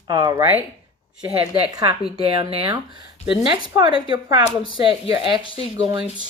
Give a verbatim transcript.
All right. Should have that copied down now. The next part of your problem set, you're actually going